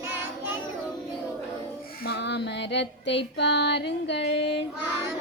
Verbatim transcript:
மாமரத்தை பாருங்கள்.